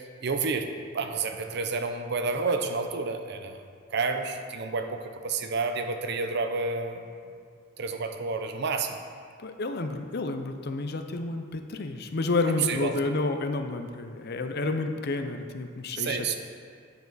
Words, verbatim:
eu vi, pá, mas M P três eram bué de arrotos na altura, eram caros, tinham bué pouca capacidade e a bateria durava três ou quatro horas no máximo. Pá, Eu lembro, eu lembro também já ter um M P três, mas eu era muito Impossível. novo, eu não, eu não me lembro. Era, era muito pequeno, tinha uns seis, Sim, sim.